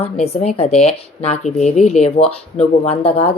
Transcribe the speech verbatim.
నిజమే కదే, నాకు ఇవేవీ లేవు. నువ్వు వంద కాదు